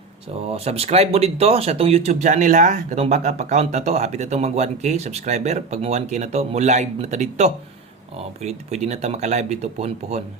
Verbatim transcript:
So, subscribe mo dito sa itong YouTube channel ha. Katong backup account na to. Hapit itong mag one K subscriber. Pag mo one K na to, mo live na ta dito. O, pwede, pwede na ta maka-live dito puhon-puhon.